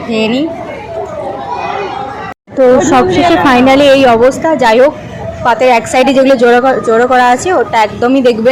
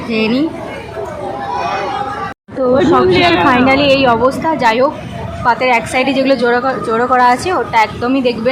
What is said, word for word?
খেয়ে নিই। তো সবশেষে ফাইনালি এই অবস্থা। যাই হোক, পাতের এক সাইডে যেগুলো জোড়ো জোড়ো করা আছে ওটা একদমই দেখবে